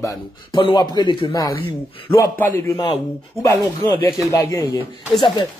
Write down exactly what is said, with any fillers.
nous. Pendant après que Marie ou, l'on a parlé de Marie ou, ou ballon grandeur qu'elle va gagner. Et ça fait,